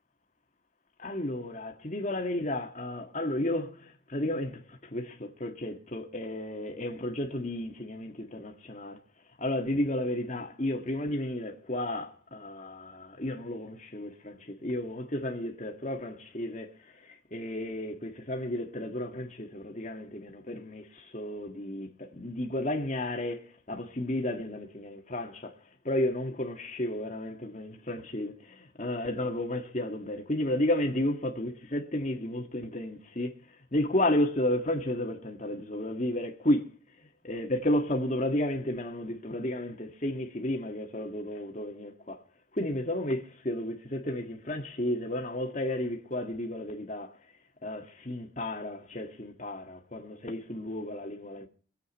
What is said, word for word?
Allora, ti dico la verità, eh, allora io praticamente ho fatto questo progetto, eh, è un progetto di insegnamento internazionale. Allora, ti dico la verità, io prima di venire qua, eh, io non lo conoscevo il francese, io con molti esami di letteratura francese e questi esami di letteratura francese praticamente mi hanno permesso di, di guadagnare la possibilità di andare a insegnare in Francia, però io non conoscevo veramente bene il francese eh, e non avevo mai studiato bene. Quindi praticamente io ho fatto questi sette mesi molto intensi, nel quale ho studiato il francese per tentare di sopravvivere qui. Eh, perché l'ho saputo praticamente, me l'hanno detto praticamente sei mesi prima che sarò dovuto venire qua. Quindi mi sono messo, ho studiato questi sette mesi in francese, poi una volta che arrivi qua ti dico la verità, eh, si impara, cioè si impara, quando sei sul luogo la lingua la